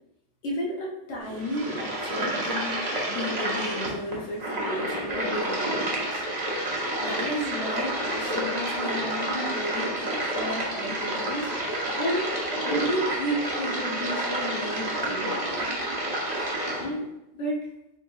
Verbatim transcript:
Even a tiny action can be a danger if it fails to be recognized. That is why customers are now very careful of articles and only think of reviews for name and rating. And but